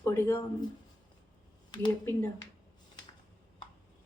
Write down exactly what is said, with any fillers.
పొడిగా ఉంది బియ్యపిండి